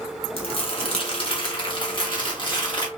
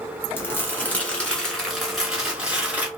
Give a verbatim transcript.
(no speech)